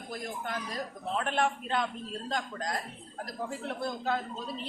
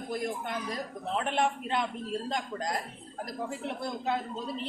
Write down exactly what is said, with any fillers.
போய் உட்காந்து model of Heera அப்படின்னு இருந்தால் கூட அந்த குகைக்குள்ளே போய் உட்காரும்போது நீ